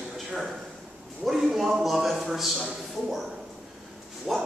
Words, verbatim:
return. What do you want love at first sight for? What